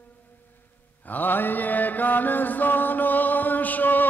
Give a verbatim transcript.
Aie cane sono